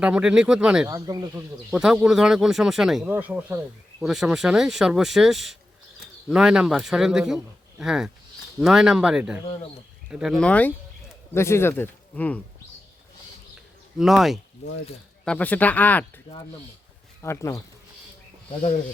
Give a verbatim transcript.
মোটামুটি নিখুঁত মানের, একদম নিখুঁত গরু, কোথাও কোনো ধরনের কোনো সমস্যা নেই, কোনো সমস্যা নেই, কোনো সমস্যা নেই। সর্বশেষ নয় নাম্বার, সরেন দেখি, হ্যাঁ নয় নাম্বার, এটা এটা নয় দেশি জাতের, হুম নয়, তারপর সেটা আট, আট নাম্বার,